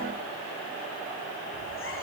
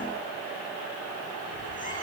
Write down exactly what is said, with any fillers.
(no speech)